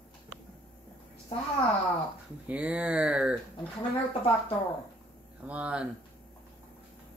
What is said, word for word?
Stop! Come here. I'm coming out the back door. Come on.